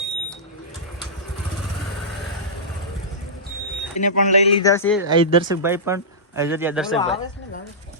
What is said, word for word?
એને પણ લઈ લીધા છે. આ દર્શકભાઈ પણ દર્શકભાઈ